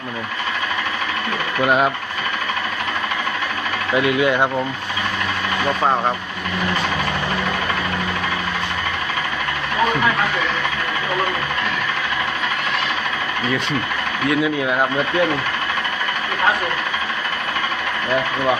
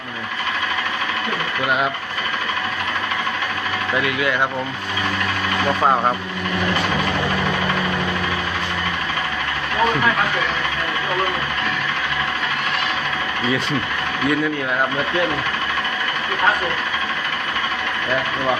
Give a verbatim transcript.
ดูนะครับไปเรื่อยๆครับผมว่าเปล่าครับยืนยืนอยู่นี่นะครับเมื่อเตี้ยนนี่ท้าสุดเอ๊ะรู้ป่ะ